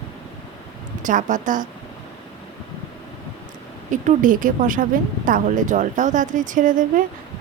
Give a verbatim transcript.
চা পাতা একটু ঢেকে কষাবেন, তাহলে জলটাও তাড়াতাড়ি ছেড়ে দেবে